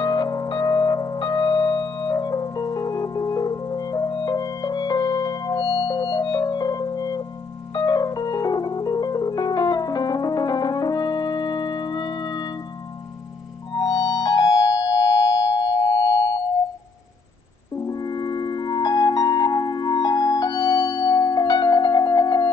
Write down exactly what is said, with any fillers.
(no speech)